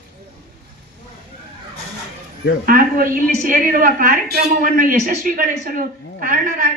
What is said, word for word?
ಹಾಗೂ ಇಲ್ಲಿ ಸೇರಿರುವ ಕಾರ್ಯಕ್ರಮವನ್ನು ಯಶಸ್ವಿಗೊಳಿಸಲು ಕಾರಣರಾಗಿ